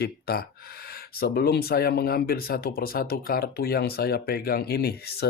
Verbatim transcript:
cipta. Sebelum saya mengambil satu persatu kartu yang saya pegang ini,